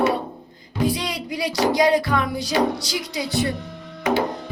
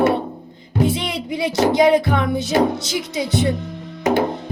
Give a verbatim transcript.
Yüzeyet bile kimgere karmıcı çıktı çöp.